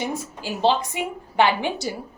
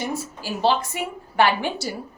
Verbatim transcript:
in boxing, badminton,